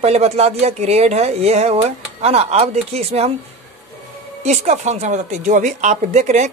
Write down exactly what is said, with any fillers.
पहले बतला दिया कि रेड है, ये है, वो है ना। अब देखिए इसमें हम इसका फंक्शन बताते हैं जो अभी आप देख रहे हैं